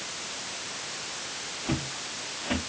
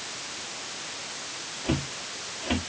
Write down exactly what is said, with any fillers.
(no speech)